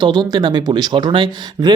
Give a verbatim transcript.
তদন্তে নামে পুলিশ। ঘটনায়